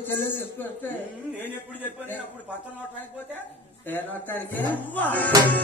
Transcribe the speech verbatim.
నేను ఎప్పుడు చెప్పాను అప్పుడు పచ్చని నోటానికి పోతే